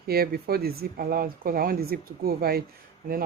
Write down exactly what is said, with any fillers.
here before the zip allows, because I want the zip to go over it, and then